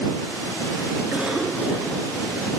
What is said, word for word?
(no speech)